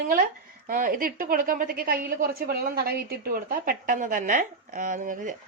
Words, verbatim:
നിങ്ങൾ ഇത് ഇട്ട് കൊടുക്കുമ്പോഴത്തേക്ക് കയ്യിൽ കുറച്ച് വെള്ളം തടവിയിട്ട് ഇട്ട് കൊടുത്താൽ പെട്ടെന്ന് തന്നെ നിങ്ങൾക്ക്